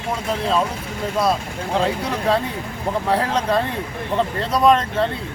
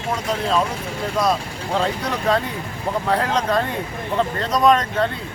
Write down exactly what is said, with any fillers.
ఆలోచన మీద ఒక రైతులకు కానీ ఒక మహిళలకు కానీ ఒక పేదవాడికి కానీ